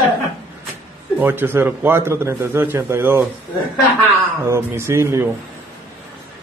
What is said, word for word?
ocho cero cuatro, treinta y seis ochenta y dos. Domicilio